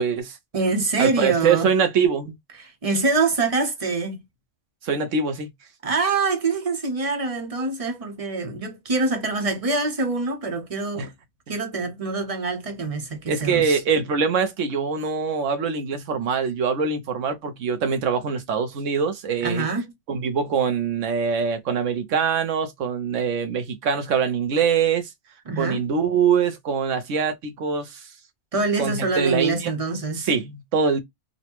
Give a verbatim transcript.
Pues, ¿En al parecer soy serio? nativo. ¿El C dos sacaste? Soy nativo, sí. Ay, tienes que enseñarme entonces, porque yo quiero sacar, o sea, voy a dar el C uno, pero quiero, quiero tener nota tan alta que me saque Es C que dos. el problema es que yo no hablo el inglés formal, yo hablo el informal porque yo también trabajo en Estados Unidos, eh, Ajá. convivo con, eh, con americanos, con eh, mexicanos que hablan inglés, con Ajá. hindúes, con asiáticos, Todo el día con estás gente de hablando la inglés India. entonces. Sí, todo el